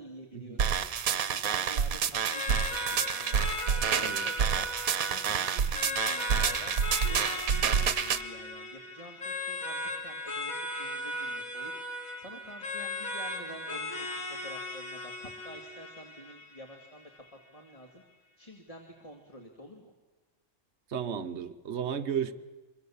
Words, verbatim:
ये video yapacağım tek şey anlıkken dolaşıp elinize girmek olur. Sana tavsiyem bir gelmeden oyuncunun fotoğraflarına bak. Hatta istersen benim yavaştan da kapatmam lazım. Şimdiden bir kontrol et, olur mu? Tamamdır. O zaman görüş